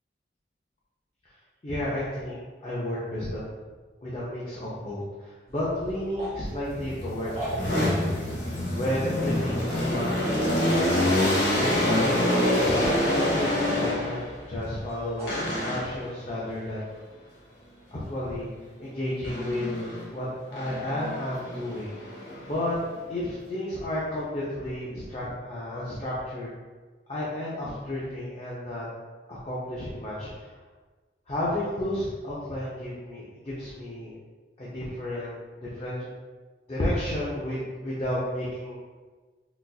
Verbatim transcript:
Yeah, I think I work best at with a mix of both, but leaning slightly toward creativity. When feeling stuck, it helps me just follow instructions rather than actually engaging with what I am um, doing. But if things are completely struct, uh, unstructured, I end up drifting and not accomplishing much. Having a loose outline give me gives me a different different direction with without making